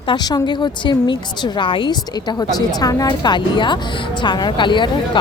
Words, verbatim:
তার সঙ্গে হচ্ছে মিক্সড রাইস, এটা হচ্ছে ছানার কালিয়া। ছানার কালিয়াটার